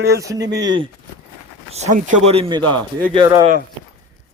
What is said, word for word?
예수님이 삼켜버립니다. 얘기하라.